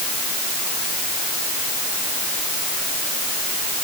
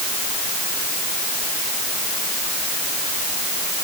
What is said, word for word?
(no speech)